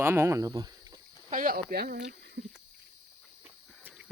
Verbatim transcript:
Among ano po? Kaya opya.